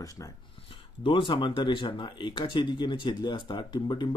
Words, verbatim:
प्रश्न आहे. दोन समांतर रेषांना एका छेदिकेने छेदले असता टिंबटिंब